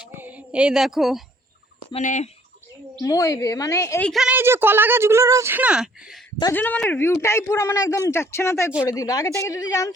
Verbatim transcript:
এই দেখো মানে মইবে মানে এইখানে এই যে কলা গাছগুলো রয়েছে না, তার জন্য মানে ভিউটাই পুরো মানে একদম যাচ্ছে না তাই করে দিল। আগে থেকে যদি জানতো